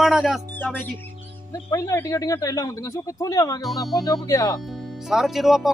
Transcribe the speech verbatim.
ਪਾਣਾ ਜਾਵੇਗੀ। ਪਹਿਲਾਂ ਏਡੀਆਂ ਏਡੀਆਂ ਟਾਈਲਾਂ ਹੁੰਦੀਆਂ ਸੀ, ਉਹ ਕਿੱਥੋਂ ਲਿਆਵਾਂਗੇ ਹੁਣ? ਆਪਾਂ ਜੁਗ ਗਿਆ ਸਰ, ਜਦੋਂ ਆਪਾਂ